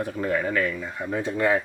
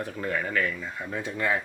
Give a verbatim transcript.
จากเหนื่อยนั่นเองนะครับเนื่องจากเหนื่อย